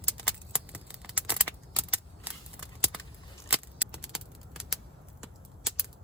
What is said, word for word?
(no speech)